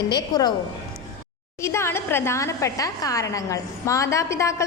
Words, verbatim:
ത്തിൻ്റെ കുറവും. ഇതാണ് പ്രധാനപ്പെട്ട കാരണങ്ങൾ. മാതാപിതാക്കൾ